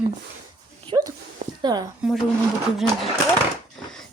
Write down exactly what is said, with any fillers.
Що так? Так, може воно бути вже не